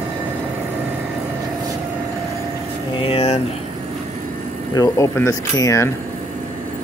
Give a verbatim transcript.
And we'll open this can.